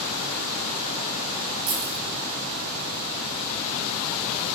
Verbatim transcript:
(no speech)